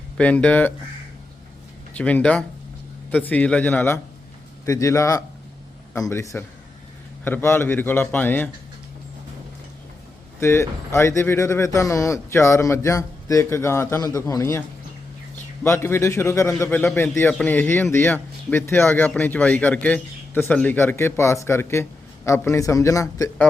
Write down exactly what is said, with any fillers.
ਪਿੰਡ ਚਵਿੰਡਾ, ਤਹਿਸੀਲ ਅਜਨਾਲਾ ਤੇ ਜ਼ਿਲ੍ਹਾ ਅੰਮ੍ਰਿਤਸਰ। ਹਰਪਾਲ ਵੀਰ ਕੋਲ ਆਪਾਂ ਆਏ ਆ ਤੇ ਅੱਜ ਦੀ ਵੀਡੀਓ ਦੇ ਵਿੱਚ ਤੁਹਾਨੂੰ ਚਾਰ ਮੱਝਾਂ ਤੇ ਇੱਕ ਗਾਂ ਤੁਹਾਨੂੰ ਦਿਖਾਉਣੀ ਆ। ਬਾਕੀ ਵੀਡੀਓ ਸ਼ੁਰੂ ਕਰਨ ਤੋਂ ਪਹਿਲਾਂ ਬੇਨਤੀ ਆਪਣੀ ਇਹੀ ਹੁੰਦੀ ਆ ਵੀ ਇੱਥੇ ਆ ਕੇ ਆਪਣੀ ਚਵਾਈ ਕਰਕੇ ਤਸੱਲੀ ਕਰਕੇ ਪਾਸ ਕਰਕੇ ਆਪਣੀ ਸਮਝਣਾ ਤੇ